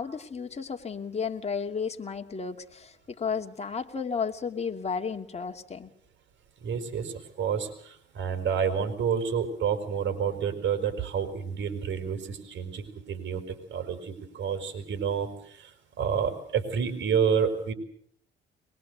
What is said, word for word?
how the futures of Indian railways might look, because that will also be very interesting. Yes, yes, of course. And I want to also talk more about that, uh, that how Indian Railways is changing with the new technology because uh, you know uh, every year we